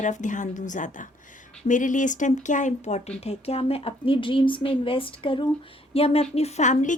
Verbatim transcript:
तरफ ध्यान दूँ ज़्यादा, मेरे लिए इस टाइम क्या इम्पॉर्टेंट है, क्या मैं अपनी ड्रीम्स में इन्वेस्ट करूं या मैं अपनी फैमिली